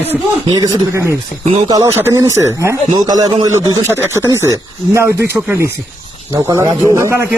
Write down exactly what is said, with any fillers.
নিয়ে গেছে নৌকালাও সাথে নিয়ে নিছে, নৌকালা এবং ওই লোক দুজন সাথে একসাথে নিছে না, ওই দুই ছোকরা নিয়েছে নৌকালা।